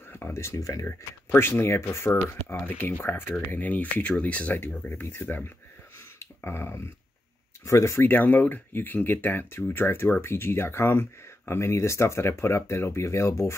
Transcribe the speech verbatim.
uh, this new vendor. Personally, I prefer uh, the Game Crafter, and any future releases I do are going to be through them. Um, for the free download, you can get that through drive thru R P G dot com. Um, any of the stuff that I put up that'll be available